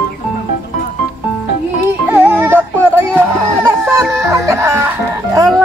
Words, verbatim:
Dapet ayo dasar